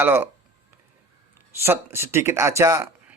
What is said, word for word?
Kalau sedikit aja